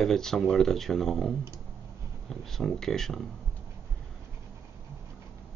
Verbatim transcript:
have it somewhere that you know, some location.